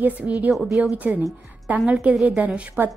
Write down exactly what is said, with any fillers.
S video ഉപയോഗിച്ചതിന് തങ്ങൾക്കെതിരെ ധനുഷ് പത്ത്